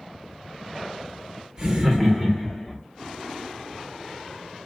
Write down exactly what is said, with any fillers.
(no speech)